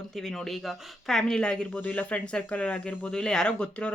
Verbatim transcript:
ಅಂತೀವಿ ನೋಡಿ. ಈಗ ಫ್ಯಾಮಿಲಿ ಆಗಿರ್ಬೋದು, ಇಲ್ಲ ಫ್ರೆಂಡ್ ಸರ್ಕಲ್ ಆಗಿರ್ಬೋದು, ಇಲ್ಲ ಯಾರೋ ಗೊತ್ತಿರೋರು